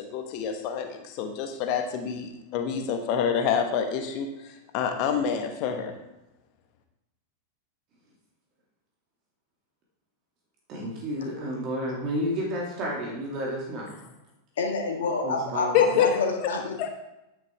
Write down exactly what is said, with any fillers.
go to your Sonic. So just for that to be a reason for her to have her issue, I, I'm mad for her. Thank you, um, Laura. When you get that started, you let us know. And then, well, I, I, I, I,